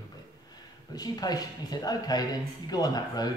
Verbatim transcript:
But she patiently said, okay then, you go on that road,